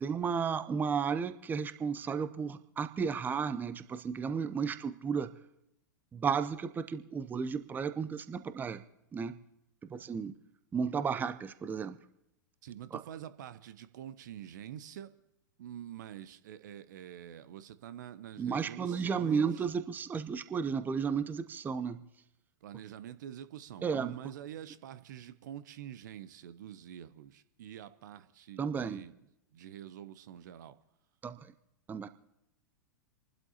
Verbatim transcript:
tem uma, uma área que é responsável por aterrar, né? Tipo assim, criar uma, uma estrutura básica para que o vôlei de praia aconteça na praia, né? Tipo assim, montar barracas, por exemplo. Sim, mas tu faz a parte de contingência, mas é, é, é, você está na, nas mais planejamento, execução, as duas coisas, né? Planejamento e execução, né? Planejamento e execução. É, mas aí as partes de contingência dos erros e a parte também. De, de resolução geral. Também, também.